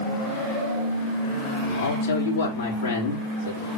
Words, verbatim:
I'll tell you what, my friend, said the